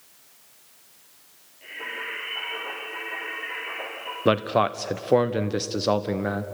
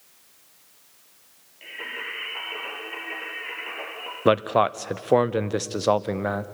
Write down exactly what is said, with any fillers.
Blood clots had formed in this dissolving mass.